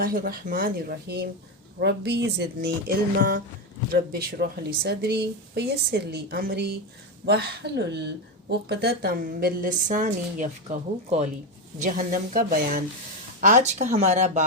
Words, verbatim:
Bismillahirrahmanirrahim. Rabbi zidni ilma, Rabbi shrah li sadri, wa yassir li amri, wahlul uqdatam bil lisani yafqahu qawli। जहन्नम का बयान। आज का हमारा